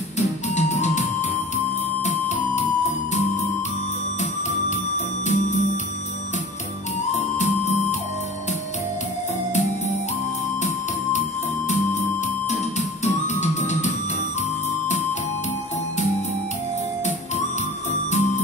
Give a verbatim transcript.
(no speech)